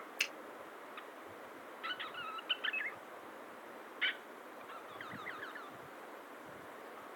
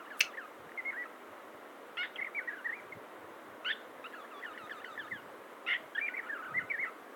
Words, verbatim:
(no speech)